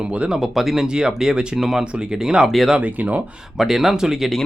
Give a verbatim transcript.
போது நம்ம பதினஞ்சு அப்படியே வச்சிடணுமான்னு சொல்லி கேட்டிங்கன்னா அப்படியே தான் வைக்கணும். பட் என்னன்னு சொல்லி கேட்டிங்கன்னா